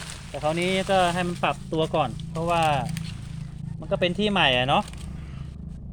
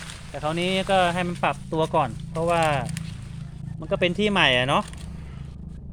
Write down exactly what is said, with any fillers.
แต่คราวนี้ก็ให้มันปรับตัวก่อนเพราะว่ามันก็เป็นที่ใหม่อะเนาะ